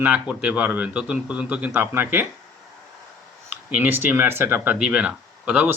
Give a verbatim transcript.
না করতে পারবেন, ততক্ষণ পর্যন্ত কিন্তু আপনাকে এনএসটিএমআই সেটআপটা দিবে না। কথা